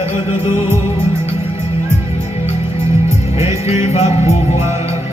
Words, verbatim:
dodo, et tu vas pouvoir